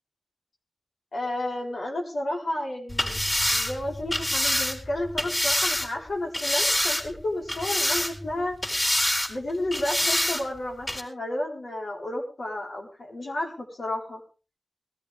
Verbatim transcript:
آمم، أنا بصراحة يعني زي ما قُلت لِك إحنا مش بنتكلّم، فأنا بصراحة مش عارفة، بس اللي أنا استنتجته من الصور إنها شكلها بتدرس بقى في حتّة برّه مثلًا، غالبًا أوروبا أو ح مش عارفة بصراحة.